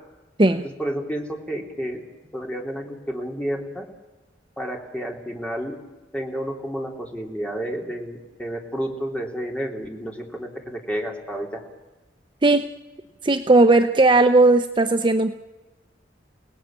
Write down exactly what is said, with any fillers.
Entonces, Sí, por eso pienso que, que podría ser algo que uno invierta para que al final tenga uno como la posibilidad de, de, de ver frutos de ese dinero y no simplemente que se quede gastado y ya. sí, sí, como ver que algo estás haciendo